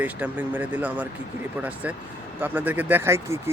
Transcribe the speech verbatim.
Stumping মেরে দিল। আমার কি কি রিপোর্ট আসছে তো আপনাদেরকে দেখাই কি কি